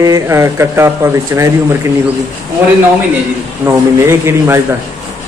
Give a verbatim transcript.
ਕੱਟਾ ਆਪਾਂ ਵੇਚਣਾ, ਇਹਦੀ ਉਮਰ ਕਿੰਨੀ ਹੋ ਗਈ? ਉਮਰ ਨੌ ਮਹੀਨੇ ਜੀ। ਨੌ ਮਹੀਨੇ। ਇਹ ਕਿਹੜੀ ਮੱਝ ਦਾ?